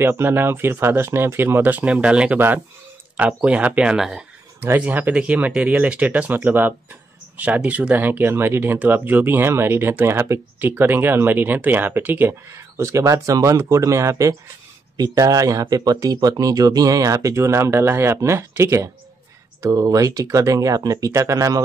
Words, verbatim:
पे अपना नाम, फिर फादर्स नेम, फिर मदर्स नेम डालने के बाद आपको यहाँ पे आना है। गाइस यहाँ पे देखिए मटेरियल स्टेटस, मतलब आप शादीशुदा हैं कि अनमैरिड हैं, तो आप जो भी हैं, मैरिड हैं तो यहाँ पे टिक करेंगे, अनमैरिड हैं तो यहाँ पे, ठीक है। उसके बाद संबंध कोड में यहाँ पे पिता, यहाँ पे पति पत्नी जो भी हैं, यहाँ पे जो नाम डाला है आपने, ठीक है, तो वही टिक कर देंगे। आपने पिता का नाम